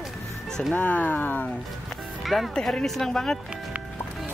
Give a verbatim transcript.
Senang. Dante hari ini senang banget.